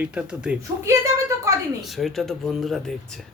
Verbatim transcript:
এটা তো দেখ শুকিয়ে যাবে তো কদিনই, সেটা তো বন্ধুরা দেখছে।